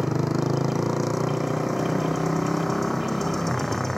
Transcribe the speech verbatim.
(no speech)